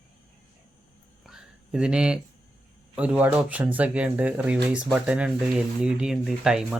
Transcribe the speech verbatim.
ഇതിന് ഒരുപാട് ഓപ്ഷൻസൊക്കെ ഉണ്ട്. റിവൈസ് ബട്ടൺ ഉണ്ട്, എൽ ഇ ഡി ഉണ്ട്, ടൈമർ